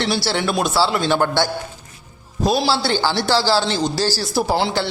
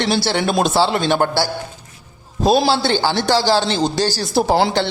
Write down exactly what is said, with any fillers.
నుంచి రెండు మూడు సార్లు వినబడ్డాయి. హోంమంత్రి అనిత గారిని ఉద్దేశిస్తూ పవన్ కళ్యాణ్